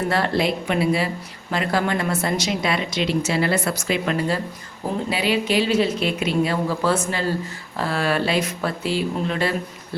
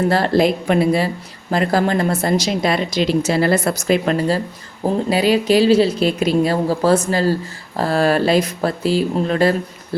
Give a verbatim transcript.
இருந்தால் லைக் பண்ணுங்கள். மறக்காமல் நம்ம சன்ஷைன் டேரட் ட்ரேடிங் சேனலை சப்ஸ்கிரைப் பண்ணுங்கள். உங் நிறைய கேள்விகள் கேட்குறீங்க உங்கள் பர்சனல் லைஃப் பற்றி, உங்களோட